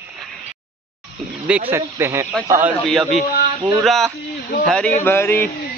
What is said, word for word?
देख सकते हैं। और भी अभी पूरा हरी भरी